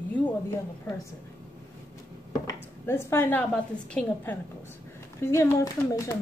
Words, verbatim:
you or the other person. Let's find out about this King of Pentacles. Please get more information.